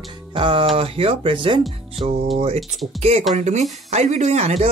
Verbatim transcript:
uh, here present, so it's okay according to me. I'll be doing another